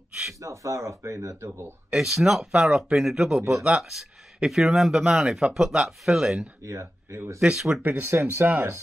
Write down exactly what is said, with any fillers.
It's not far off being a double. It's not far off being a double, but yeah. that's, if you remember, man, if I put that fill in, yeah, it was. This would be the same size.